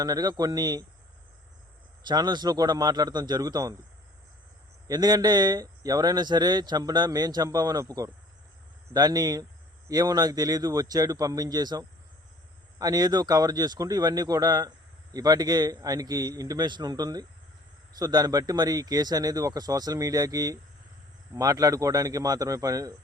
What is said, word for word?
అన్నట్టుగా కొన్ని ఛానల్స్లో కూడా మాట్లాడటం జరుగుతూ ఉంది. ఎందుకంటే ఎవరైనా సరే చంపినా మేము చంపామని ఒప్పుకోరు. దాన్ని ఏమో నాకు తెలియదు, వచ్చాడు పంపించేశాం అని ఏదో కవర్ చేసుకుంటూ ఇవన్నీ కూడా ఇప్పటికే ఆయనకి ఇంటిమేషన్ ఉంటుంది. సో దాన్ని బట్టి మరి ఈ కేసు అనేది ఒక సోషల్ మీడియాకి మాట్లాడుకోవడానికి మాత్రమే పని